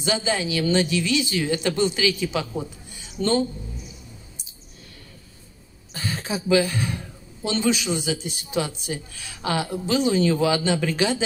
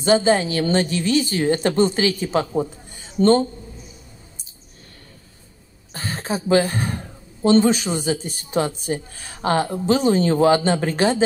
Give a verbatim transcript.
Заданием на дивизию, это был третий поход, но как бы он вышел из этой ситуации. А было у него одна бригада.